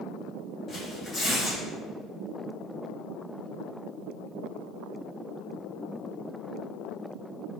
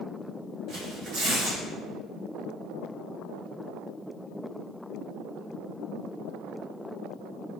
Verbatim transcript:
(no speech)